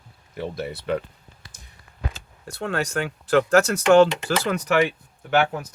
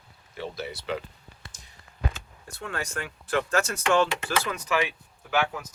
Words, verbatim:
the old days, but it's one nice thing. So that's installed. So this one's tight. The back one's